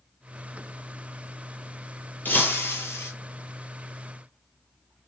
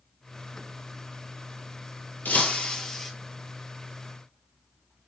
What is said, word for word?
(no speech)